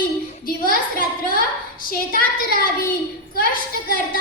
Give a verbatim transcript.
दिवस रात्र शेतात राबीन कष्ट करता